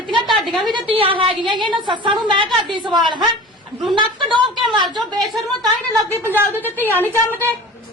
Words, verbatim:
ਤੁਹਾਡੀਆਂ ਵੀ ਤੇ ਧੀਆਂ ਹੈਗੀਆਂ ਇਹਨਾਂ ਸੱਸਾਂ ਨੂੰ ਮੈਂ ਕਰਦੀ ਸਵਾਲ ਹੈ ਨੱਕ ਡੋਬ ਕੇ ਮਰ ਜਾਓ ਬੇਸ਼ਰਮੋ ਤਾਂ ਹੀ ਲੱਭਦੀ ਪੰਜਾਬ ਦੇ ਧੀਆਂ ਨਹੀਂ ਜੰਮਦੇ।